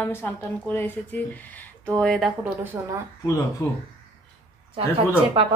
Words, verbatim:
আমি স্নান করে এসেছি তো এই দেখো ডোডো সোনা চা খাচ্ছে পাপা